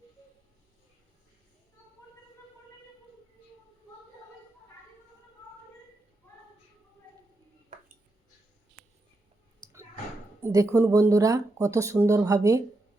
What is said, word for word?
দেখুন বন্ধুরা কত সুন্দরভাবে